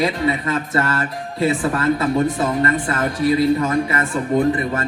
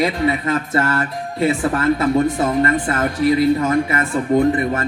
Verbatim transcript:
นะครับจากเทศบาลตำบลสองนางสาวจีรินทร์กาสมบูรณ์หรือวัน